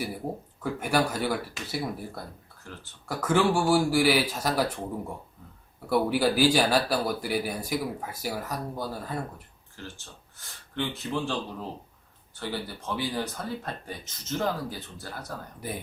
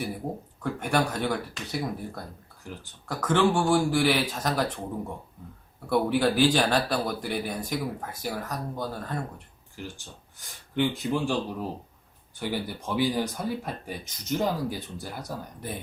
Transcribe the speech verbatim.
내고 그걸 배당 가져갈 때 또 세금을 낼 거 아닙니까? 그렇죠. 그러니까 그런 부분들의 자산가치 오른 거, 음. 그러니까 우리가 내지 않았던 것들에 대한 세금이 발생을 한 번은 하는 거죠. 그렇죠. 그리고 기본적으로 저희가 이제 법인을 설립할 때 주주라는 게 존재를 하잖아요. 네.